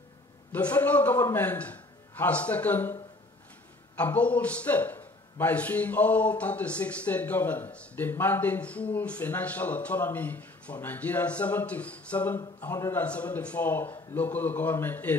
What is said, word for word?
The federal government has taken a bold step by suing all thirty-six state governors, demanding full financial autonomy for Nigeria's seven hundred seventy-four local government areas.